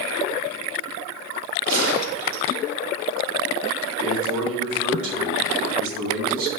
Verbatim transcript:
K forty referred to is the latest